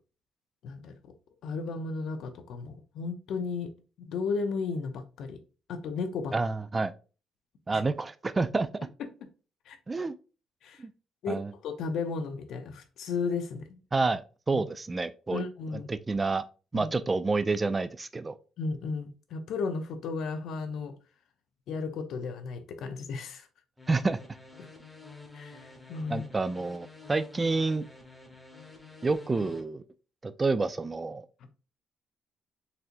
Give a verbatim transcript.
なんだろう、アルバムの中とかも、本当にどうでもいいのばっかり。あと猫ばっかああ、はい。あ、猫ですか。り。はい。猫と食べ物みたいな普通ですね。はい。そうですね。こうんう、うん。的な、まあちょっと思い出じゃないですけど。うんうん。プロのフォトグラファーのやることではないって感じです。うなんん。かあの、最近よく、例えばその、